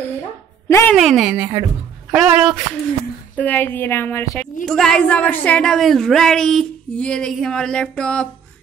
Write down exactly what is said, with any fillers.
नहीं नहीं नहीं नहीं हटो हटो हटो। तो गाइस ये रहा हमारा सेट। तो guys our setup is ready. ये देखिए हमारा लैपटॉप,